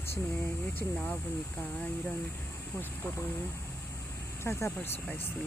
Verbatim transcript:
아침에 일찍 나와 보니까 이런 모습들을 찾아볼 수가 있습니다.